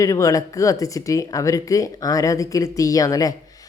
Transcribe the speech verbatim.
ഒരു വിളക്ക് കത്തിച്ചിട്ട് അവർക്ക് ആരാധിക്കൽ തീയാന്നല്ലേ.